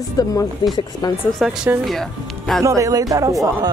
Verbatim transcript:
This is the least expensive section. Yeah. That's no, like they laid that out for us.